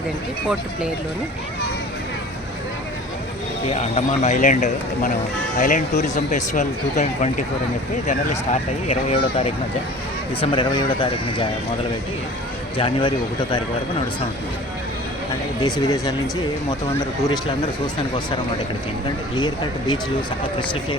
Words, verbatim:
ఇదండి పోర్ట్ ప్లేయర్లోని ఈ అండమాన్ ఐలాండ్ మనం island tourism festival two thousand twenty four అని చెప్పి జనరల్లీ స్టార్ట్ అయ్యి ఇరవై ఏడో తారీఖున డిసెంబర్ ఇరవై ఏడో తారీఖున జా మొదలుపెట్టి జనవరి ఒకటో తారీఖు వరకు నడుస్తూ ఉంటుంది. అంటే దేశ విదేశాల నుంచి మొత్తం అందరూ టూరిస్టులు అందరూ చూస్తానికి వస్తారన్నమాట ఇక్కడికి. ఎందుకంటే క్లియర్ కట్ బీచ్లు చక్కగా క్రిస్టల్ క్లియర్